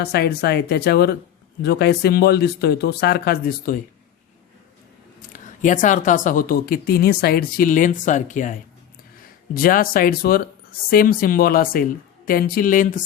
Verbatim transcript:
साईडचा आहे त्याच्यावर जो काही सिम्बॉल दिसतोय तो सारखाच दिसतोय. याचा अर्थ असा होतो की तिन्ही साईड्सची लेंथ सारखी आहे. ज्या साईड्सवर सेम सिम्बॉल असेल त्यांची लेंथ